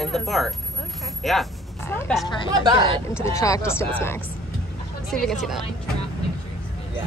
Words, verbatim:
in the park. Okay. Yeah. It's not bad. Not bad. Into the truck, just get the snacks. See if we can see that.